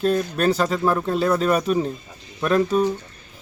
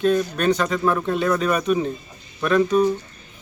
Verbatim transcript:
કે બેન સાથે મારું કંઈ લેવા દેવા હતું જ નહીં, પરંતુ